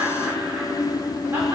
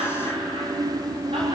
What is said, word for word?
(no speech)